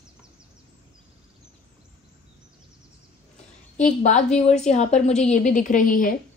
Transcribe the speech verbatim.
एक बात व्यूअर्स यहाँ पर मुझे ये भी दिख रही है